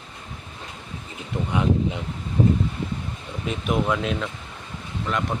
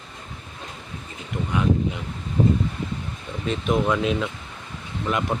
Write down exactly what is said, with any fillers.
Itong hangin lang. Pero dito kanina malapot